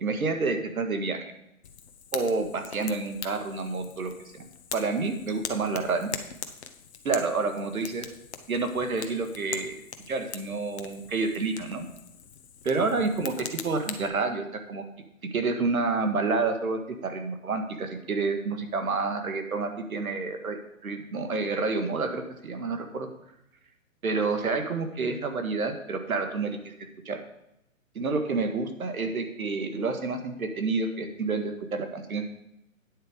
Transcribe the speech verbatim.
Imagínate que estás de viaje o paseando en un carro, una moto, lo que sea. Para mí me gusta más la radio. Claro, ahora como tú dices, ya no puedes elegir lo que escuchar, sino que ellos te elijan, ¿no? Pero ahora hay como que tipos de radio, o sea, como que si quieres una balada o algo así, está ritmo romántica, si quieres música más reggaetón, así tiene ritmo, eh, radio moda, creo que se llama, no recuerdo. Pero, o sea, hay como que esa variedad, pero claro, tú no eliges qué escuchar. Sino lo que me gusta es de que lo hace más entretenido que simplemente escuchar la canción